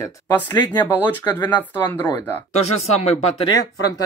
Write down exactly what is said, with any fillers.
Последняя оболочка двенадцатого андроида. То же самое батарея, фронтальная.